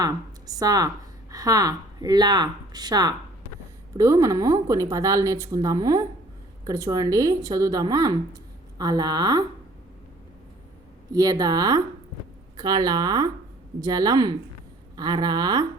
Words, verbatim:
సా హ లా ష. ఇప్పుడు మనము కొన్ని పదాలు నేర్చుకుందాము. ఇక్కడ చూడండి, చదువుదామా. అలా, యద, కళ, జలం, అర,